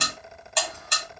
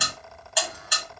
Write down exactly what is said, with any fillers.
(no speech)